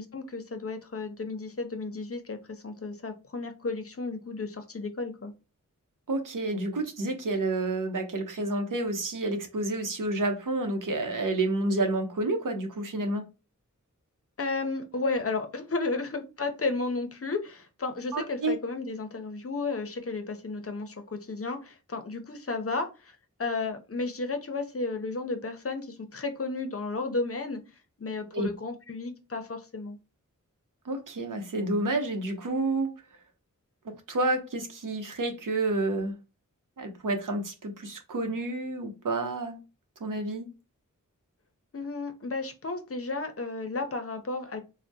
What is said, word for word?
Il me semble que ça doit être, heu, deux mille dix-sept deux mille dix-huit qu'elle présente, heu, sa première collection du coup de sortie d'école, quoi. OK, du coup tu disais qu'elle, heu, bah, qu'elle présentait aussi elle exposait aussi au Japon, donc e elle est mondialement connue quoi, du coup, finalement? Hem, ouais, alors pas tellement non plus. Enfin, je sais qu'elle fait OK. quand même des interviews, heu, je sais qu'elle est passée notamment sur Quotidien. Enfin, du coup, ça va. Heu, mais je dirais, tu vois, c'est, heu, le genre de personnes qui sont très connues dans leur domaine, mais, heu, pour le Oui. grand public, pas forcément. OK, bah, c'est dommage et du coup, pour toi, qu'est-ce qui ferait que, heu, elle pourrait être un petit peu plus connue ou pas, ton avis? Mmh mh. Bah, je pense déjà, heu, là par rapport à